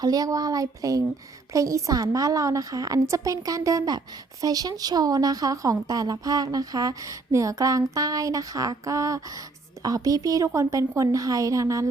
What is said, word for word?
เขาเรียกว่าอะไรเพลงเพลงอีสานบ้านเรานะคะอันนี้จะเป็นการเดินแบบแฟชั่นโชว์นะคะของแต่ละภาคนะคะเหนือกลางใต้นะคะก็พี่ๆทุกคนเป็นคนไทยทั้งนั้น